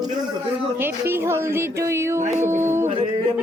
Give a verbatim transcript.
Happy holiday to you.